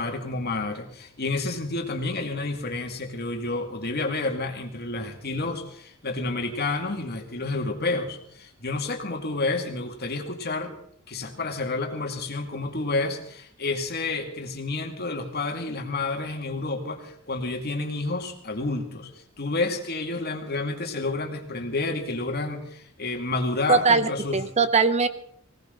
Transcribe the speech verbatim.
madre como madre. Y en ese sentido también hay una diferencia, creo yo, o debe haberla, entre los estilos latinoamericanos y los estilos europeos. Yo no sé cómo tú ves, y me gustaría escuchar, quizás para cerrar la conversación, cómo tú ves ese crecimiento de los padres y las madres en Europa cuando ya tienen hijos adultos. ¿Tú ves que ellos realmente se logran desprender y que logran eh, madurar? Totalmente, sus... totalmente.